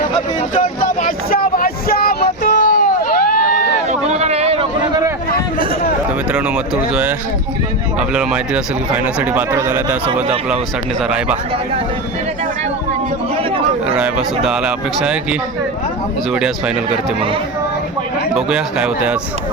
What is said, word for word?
तर मित्रांनो मथुर जो आहे आपल्याला माहिती असेल की फायनलसाठी पात्र झाला, त्यासोबत आपला उसाटणीचा रायबा रायबा सुद्धा आला. अपेक्षा आहे की जोडी आज फायनल करते म्हणून. बघूया काय होतं आज.